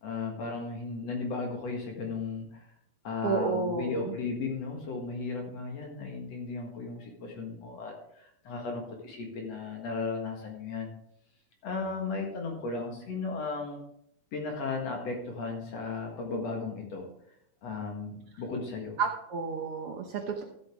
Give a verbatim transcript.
ah, parang hin nanibago kayo sa gano'ng, ah, way of Oo. living 'no. So, mahirap nga 'yan, naiintindihan ko yung sitwasyon mo at nakakalungkot isipin na nararanasan niyo 'yan. Ah, maitanong ko lang, sino ang pinaka-naapektuhan sa pagbabagong ito, um, bukod sa'yo? Ako, sa toto